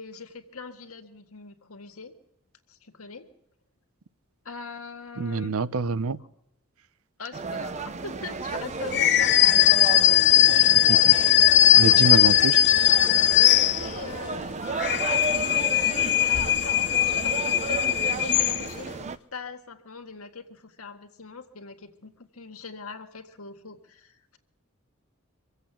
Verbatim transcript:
J'ai fait plein de villas du, du Corbusier, si tu connais. Euh... Non, pas vraiment. Ah, c'est pas grave. Mais dis-moi en plus. Pas simplement des maquettes où il faut faire un bâtiment, c'est des maquettes beaucoup plus générales en fait. Faut, faut...